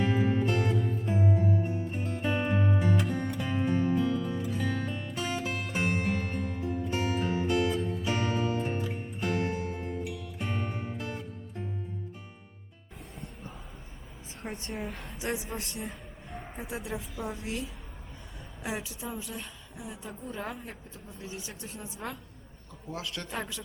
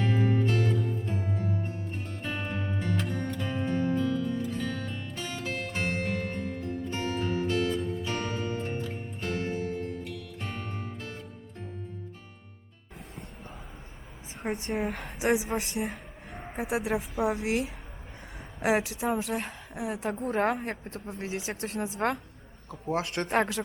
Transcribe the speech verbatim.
Słuchajcie, to jest właśnie katedra w Pavii. E, czytałam, że e, ta góra, jakby to powiedzieć, jak to się nazywa? Kopułaszczyk? Tak, że